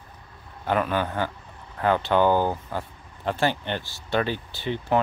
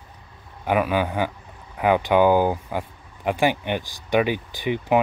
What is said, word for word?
I don't know how, how tall. I, I think it's thirty-two point